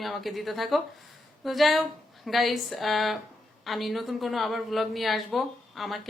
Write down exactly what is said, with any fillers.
আমাকে দিতে থাকো। তো যাই হোক গাইস, আমি নতুন কোনো আবার ব্লগ নিয়ে আসবো। আমাকে